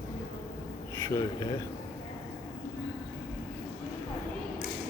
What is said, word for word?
Şöyle.